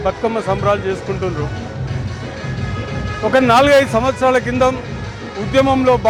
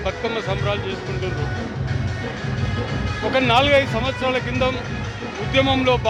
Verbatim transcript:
బతుకమ్మ సంబరాలు చేసుకుంటున్నారు. ఒక నాలుగైదు సంవత్సరాల కింద ఉద్యమంలో